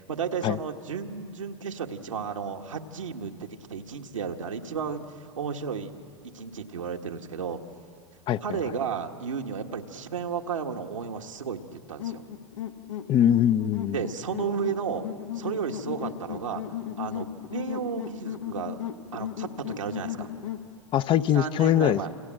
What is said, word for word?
まあ、大体その準々決勝って一番あのはちチーム出てきていちにちでやるんで、あれ一番面白いいちにちって言われてるんですけど、はい、彼が言うにはやっぱり智弁和歌山の応援はすごいって言ったんですよ。でその上のそれよりすごかったのがあの明桜義塾があの勝った時あるじゃないですか。あ、最近です。去年ぐらいです。